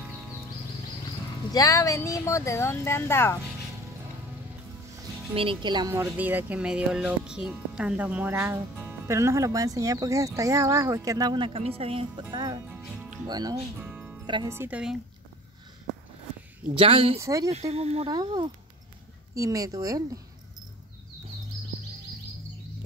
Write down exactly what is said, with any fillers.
Ya venimos de donde andaba. Miren que la mordida que me dio Loki anda morado. Pero no se lo voy a enseñar porque es hasta allá abajo. Es que andaba una camisa bien escotada. Bueno, un trajecito bien. Ya. En serio tengo morado. Y me duele.